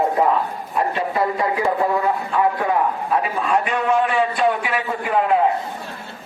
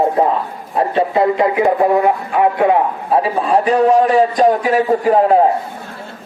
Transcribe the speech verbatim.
आणि सत्तावीस तारखेला परवाना आज करा आणि महादेव वार्ड यांच्या वतीने कुस्ती लागणार आहे.